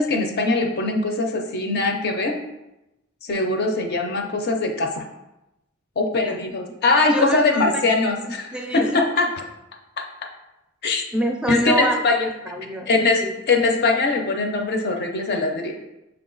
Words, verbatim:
Es que en España le ponen cosas así, nada que ver. Seguro se llama cosas de casa. O perdidos. Ay, cosas de marcianos. Sí. Me Es que en sonó a España, en, es- en España le ponen nombres horribles a la serie.